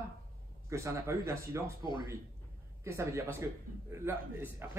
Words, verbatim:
que ça n'a pas eu d'incidence pour lui. Qu'est-ce que ça veut dire? Parce que là, après,